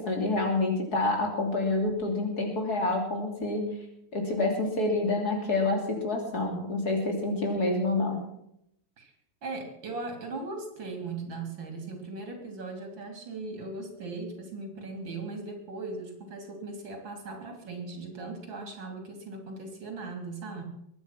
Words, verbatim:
de realmente estar acompanhando tudo em tempo real, como se eu tivesse inserida naquela situação. Não sei se você sentiu mesmo ou não. É, eu, eu não gostei muito da série, assim, o primeiro episódio eu até achei, eu gostei, tipo assim, me prendeu, mas depois, eu te confesso que eu comecei a passar pra frente, de tanto que eu achava que assim não acontecia nada, sabe?